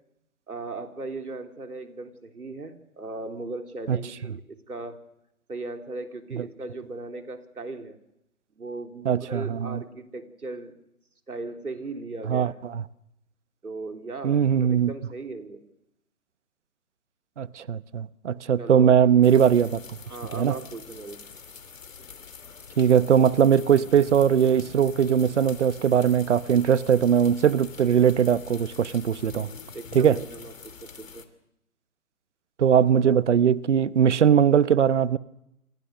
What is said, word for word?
अ, आपका ये जो आंसर है एकदम सही है। अ, मुगल शैली ही अच्छा, इसका सही आंसर है, क्योंकि इसका अच्छा, जो बनाने का स्टाइल है वो अच्छा, मुगल हाँ, आर्किटेक्चर स्टाइल से ही लिया हाँ, गया है। हाँ। तो या हुँ, हुँ, मतलब एकदम हुँ। सही है ये। अच्छा, अच्छा। अच्छा, तो चलो, मैं मेरी बारी अब आपको हाँ पूछने की, है अब ना? आप पूछो मेरे से। ठीक है, तो मतलब मेरे को स्पेस और ये इसरो के जो मिशन होते हैं उसके बारे में काफ़ी इंटरेस्ट है, तो मैं उनसे रिलेटेड आपको कुछ क्वेश्चन पूछ लेता हूँ। ठीक एकदम है? एकदम आप पूछो पूछो। तो आप मुझे बताइए कि मिशन मंगल के बारे में आपने